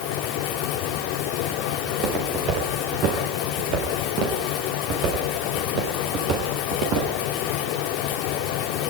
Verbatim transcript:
(no speech)